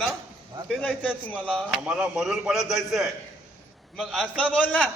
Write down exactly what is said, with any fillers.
कुठे जायचंय तुम्हाला? आम्हाला मरुल पाड्यात जायचंय. मग असं बोल ना.